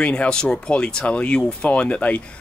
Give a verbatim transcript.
greenhouse or a polytunnel, you will find that they